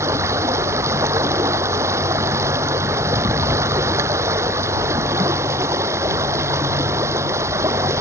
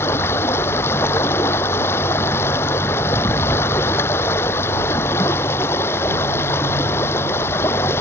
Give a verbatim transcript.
(no speech)